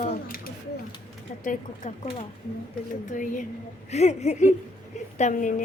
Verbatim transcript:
Coca-Cola. Tatoy Coca-Cola. Tatoy yan. Thumbnail